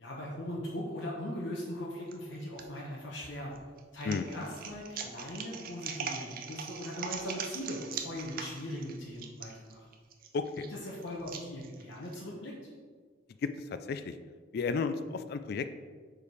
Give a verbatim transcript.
Ja, bei hohem Druck oder ungelösten Konflikten fällt die Offenheit einfach schwer. Teile Hm. erstmal kleine positive Erlebnisse oder gemeinsame Ziele, bevor ihr mit schwierigen Themen weitermacht. Okay, Gibt es Erfolge, auf die ihr gerne zurückblickt? die gibt es tatsächlich. Wir erinnern uns oft an Projekte